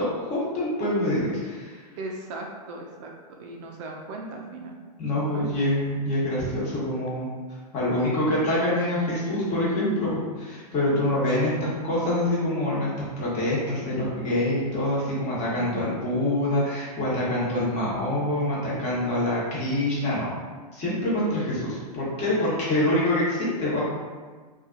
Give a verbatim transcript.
justo después me divorcié. Exacto, exacto. Y no se dan cuenta al final. No, pues, y es, y es gracioso como al único que atacan es a Jesús, por ejemplo, po. Pero tú no ves en estas cosas así como en estas protestas de los gays y todo, así como atacando al Buda, o atacando al Mahoma, atacando a la Krishna, no. Siempre contra Jesús. ¿Por qué? Porque es el único que existe, po.